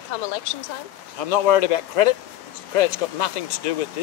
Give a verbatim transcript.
come election time? I'm not worried about credit. Credit's got nothing to do with this.